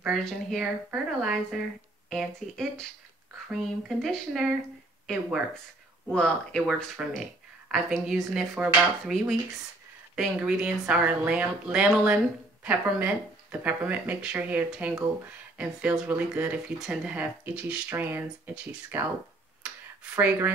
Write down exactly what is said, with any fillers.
Virgin Hair Fertilizer Anti-Itch Cream Conditioner. It works. Well, it works for me. I've been using it for about three weeks. The ingredients are lan lanolin, peppermint. The peppermint makes your hair tingle and feels really good if you tend to have itchy strands, itchy scalp. Fragrance.